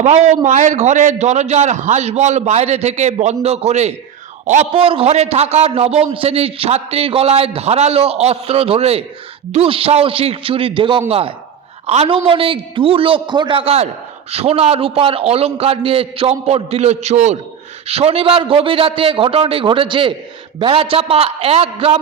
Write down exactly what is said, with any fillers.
বাবা ও মায়ের ঘরের দরজার হাঁসবল বাইরে থেকে বন্ধ করে অপর ঘরে থাকা নবম শ্রেণীর ছাত্রীর গলায় ধারালো অস্ত্র ধরে দুঃসাহসিক চুরি দেগঙ্গায়। আনুমানিক দু লক্ষ টাকার সোনা রূপার অলংকার নিয়ে চম্পট দিল চোর। শনিবার গভীর রাতে ঘটনাটি ঘটেছে বেড়াচাপা এক গ্রাম